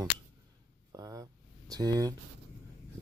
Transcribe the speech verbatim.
five, ten,